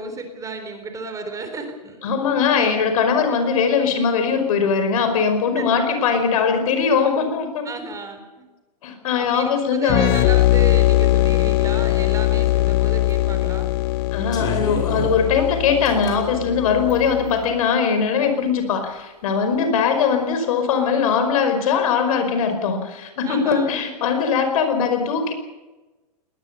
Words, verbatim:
யோசிப்பு தான் நீ உன்கிட்ட தான் வருவேன். ஆமாங்க. என்னோட கணவர் வந்து வேலை விஷயமா வெளியூர் போயிருவாருங்க. அப்ப என் பொண்ணு மாட்டிப்பா என்கிட்ட அவளுக்கு தெரியும். ஆஹா. அ ஆஃபீஸ்லருந்து முதல்ல இதெல்லாம் வந்து நீங்க சொல்லிருவீங்களா? எல்லாமே சொல்லும்போது கேட்பாங்களா? ஆ அது அது ஒரு டைம்ல கேட்டாங்க. ஆஃபீஸ்லேருந்து வரும்போதே வந்து பார்த்தீங்கன்னா, என் நிலைமைய புரிஞ்சுப்பா. நான் வந்து பேக்க வந்து சோஃபா மேல நார்மலா வச்சா, நார்மலா இருக்கேன்னு அர்த்தம். ஆஹா. வந்து லேப்டாப் பேக்க தூக்கி